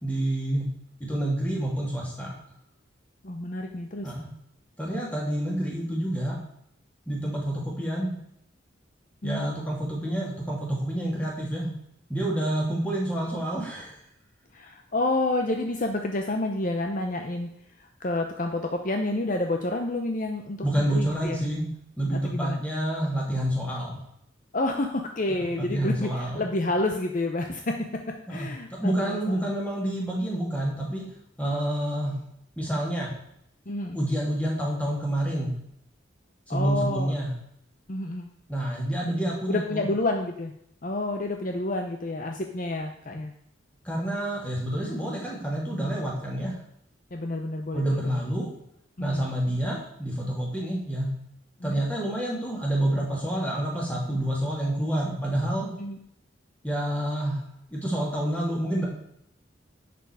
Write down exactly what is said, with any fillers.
di itu negeri maupun swasta. Oh, menarik nih, terus. Nah, ternyata di negeri itu juga di tempat fotokopian, ya tukang fotokopinya, tukang fotokopinya yang kreatif ya, dia udah kumpulin soal-soal. Oh, jadi bisa bekerja sama dia kan, nanyain ke tukang fotokopian, ya ini udah ada bocoran belum ini yang untuk bukan bocoran ya? Sih, lebih atau tepatnya gimana? Latihan soal. Oh, oke, okay. Jadi lebih, lebih halus gitu ya bahasanya. Bukan bukan memang di bagian bukan, tapi uh, misalnya mm. ujian-ujian tahun-tahun kemarin sebelum-sebelumnya. Oh. Mm-hmm. Nah, dia ada dia punya, udah punya duluan gitu. Oh, dia udah punya duluan gitu ya, arsipnya ya kayaknya. Karena ya sebetulnya sih boleh kan, karena itu udah lewat kan ya. Ya benar-benar boleh. Udah berlalu. Nah sama dia di fotokopi nih ya. Ternyata lumayan tuh, ada beberapa soal, anggaplah satu dua soal yang keluar. Padahal ya itu soal tahun lalu, mungkin